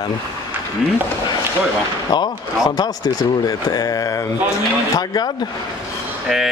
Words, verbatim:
Mm. Skoj, va? Ja, ja, fantastiskt roligt. Eh, taggad? Eh.